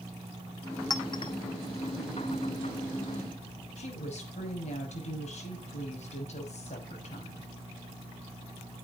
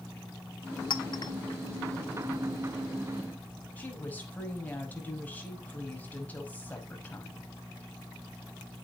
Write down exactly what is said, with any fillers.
She was free now to do as she pleased until supper time.